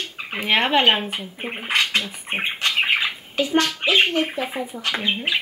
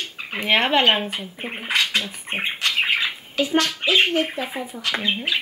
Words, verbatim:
Ja, aber langsam. Guck, machst du. Ich mach, ich leg das einfach. Mhm.